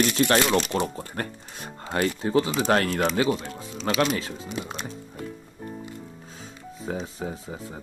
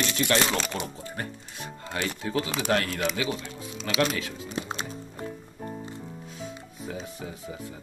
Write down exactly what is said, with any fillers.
機械をろっころっこでね。はい。ということでだいにだんでございます。中身は一緒ですね。だからね。はい。さあさあさあさあ、